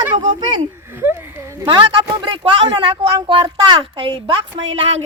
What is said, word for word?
Bugupin. Mga kapobre, kwaon na nako ang kwarta. Kay Box Manilahang